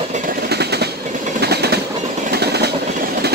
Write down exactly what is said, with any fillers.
(no speech)